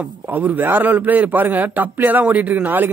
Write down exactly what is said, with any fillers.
அவர் வேற level player பாருங்க, டப்லயே தான் ஓடிட்டு இருக்கு நாலு